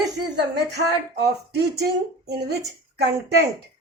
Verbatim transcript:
This is the method of teaching in which content